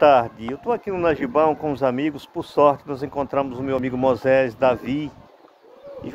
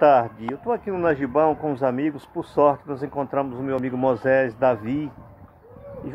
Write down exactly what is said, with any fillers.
tarde, eu estou aqui no Najibão com os amigos. Por sorte nós encontramos o meu amigo Moisés Davi e